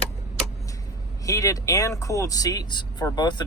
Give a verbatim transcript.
Heated and cooled seats for both the